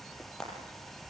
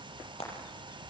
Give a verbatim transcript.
(no speech)